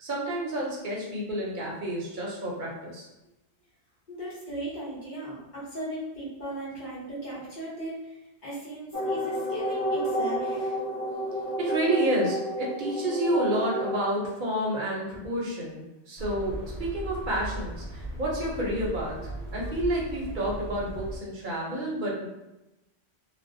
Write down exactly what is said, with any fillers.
Sometimes I'll sketch people in cafes just for practice. That's great idea. Observing people and trying to capture their essence is a skill in itself. It really is. It teaches you a lot about form and proportion. So, speaking of passions, what's your career path? I feel like we've talked about books and travel, but